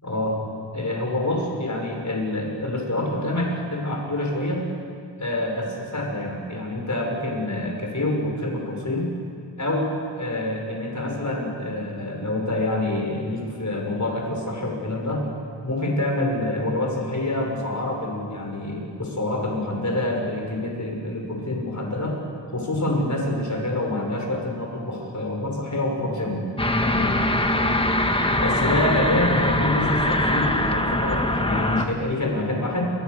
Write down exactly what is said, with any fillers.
اه. آه، هو بص يعني ال... انت الاختيارات قدامك هتبقى محدوده شويه، آه، بس سهله يعني يعني انت ممكن آه، كافيه وخدمه توصيل، او آه، ان انت مثلا آه، لو انت يعني ليك في موضوع الاكل الصحي والكلام ده، ممكن تعمل آه، وجبات صحيه مسعره بال يعني بالسعرات المحدده، بكميه ال- البروتين المحدده، خصوصا للناس اللي شغاله وما عندهاش وقت انها تطبخ آه، وجبات صحيه وتروح جيم وكده. بس ده غالبا هيكون سيستم فري في الوجبات البحريه، مش هيبقى ليك الا مكان واحد.